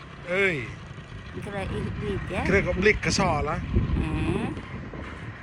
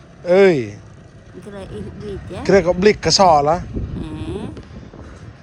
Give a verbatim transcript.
Ơi. Kira blik ya? Kira kok blik ke soal lah. Hmm.